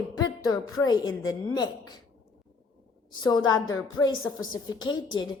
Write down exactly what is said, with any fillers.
bit their prey in the neck, so that their prey sophisticated